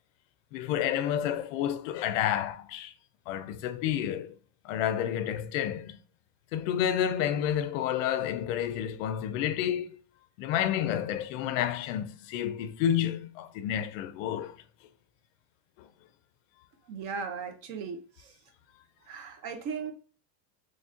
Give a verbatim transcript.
before animals are forced to adapt or disappear or rather get extinct. So, together, penguins and koalas encourage responsibility, reminding us that human actions shape the future of the natural world. Yeah, actually, I think